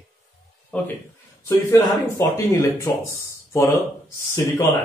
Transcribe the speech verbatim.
Okay, so if you are having fourteen electrons for a silicon atom,